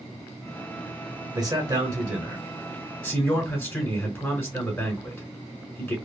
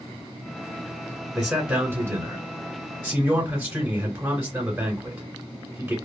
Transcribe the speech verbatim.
They sat down to dinner. Signor Pastrini had promised them a banquet. He gave